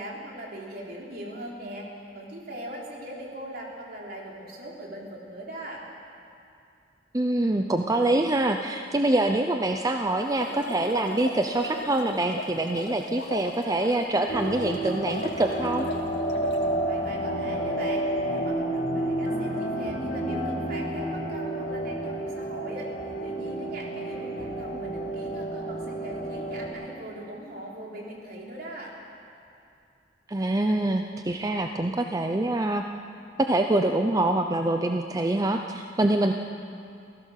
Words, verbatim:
hoặc là bị dè biểu nhiều hơn nè. Còn chiếc phèo á, sẽ dễ bị cô lập hoặc là lại được một số người bên vực nữa đó. Ừm, cũng có lý ha. Nhưng bây giờ nếu mà mạng xã hội nha, có thể làm bi kịch sâu sắc hơn là bạn, thì bạn nghĩ là chí phèo có thể, a, trở thành cái hiện tượng mạng tích cực không? Hoàn toàn có thể nha bạn. Nếu mà cộng đồng mạng á, xem chiếc phèo như là biểu tượng phản kháng bất công hoặc là lan trong xã hội á, thì tuy nhiên á nha, cái hiểu biết công công và định kiến á, có còn sẽ dễ khiến cho anh ấy vừa được ủng hộ vừa bị miệt thị nữa đó. À, thì ra là cũng có thể, a, có thể vừa được ủng hộ hoặc là vừa bị miệt thị hả? Mình thì mình